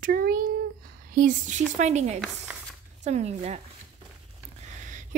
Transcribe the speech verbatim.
He's she's finding eggs, something like that.